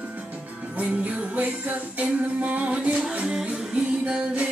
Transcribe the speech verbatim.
When you wake up in the morning and you need a little